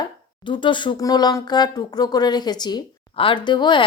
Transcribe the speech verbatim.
দুটো শুকনো লঙ্কা টুকরো করে রেখেছি আর দেবো